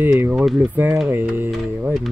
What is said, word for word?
Et heureux de le faire et ouais.